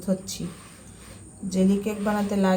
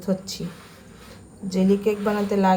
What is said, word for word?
হচ্ছি। Jelly cake বানাতে লাগে